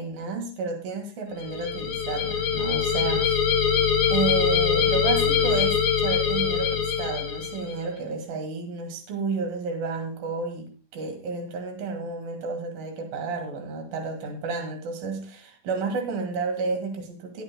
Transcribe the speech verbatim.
buenas, pero tienes que aprender a utilizarlas, ¿no? O sea, eh, lo básico es saber que es dinero prestado, no ese dinero que ves ahí no es tuyo desde el banco y que eventualmente en algún momento vas a tener que pagarlo, ¿no? Tarde o temprano. Entonces, lo más recomendable es de que si tú tienes